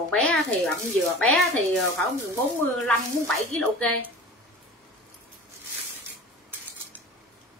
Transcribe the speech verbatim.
Còn bé thì bạn vừa bé thì khoảng bốn mươi lăm bốn mươi bảy ki lô ok.